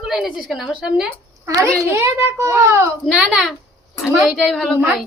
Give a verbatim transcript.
কোন এনেছিস কেন আমার সামনে? আরে খেয়ে দেখো। না না আমি এইটাই ভালো খাই।